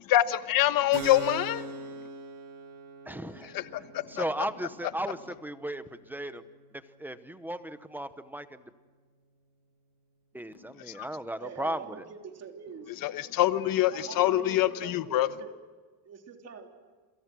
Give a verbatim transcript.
You got some ammo on your mind? So I'm just, I was simply waiting for Jay to, if if you want me to come off the mic and is, I mean, I don't got no problem with it. It's, it's totally, it's totally up to you, brother.